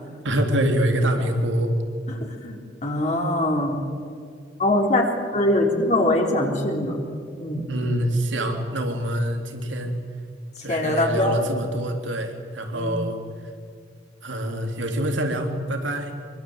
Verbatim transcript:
对，有一个大名湖。哦，哦，下次有机会我也想去呢。嗯，嗯，行，那我们今天对先聊到这儿。也聊了这么多，对，然后嗯，呃，有机会再聊，拜拜。